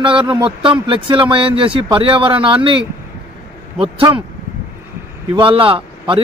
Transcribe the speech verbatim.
నగర్ ను మొత్తం ఫ్లెక్సీలమయం చేసి పర్యావరణాన్ని మొత్తం ఇవాళ